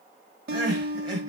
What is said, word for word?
(no speech)